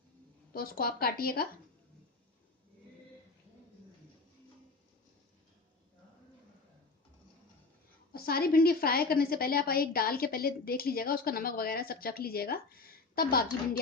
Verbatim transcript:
तो उसको आप काटिएगा। और सारी भिंडी फ्राई करने से पहले आप एक डाल के पहले देख लीजिएगा, उसका नमक वगैरह सब चख लीजिएगा, तब बाकी भिंडी